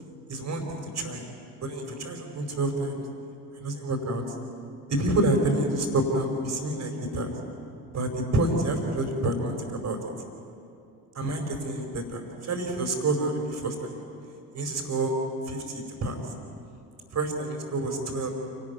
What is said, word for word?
It's one thing to try, but then if you try something twelve times and it doesn't work out, the people that are telling you to stop now will be seeming like haters. But at the point, you have to just be pragmatic about it. Am I getting any better? Especially if your scores are maybe first time. You need to score fifty to pass. First time your score was twelve.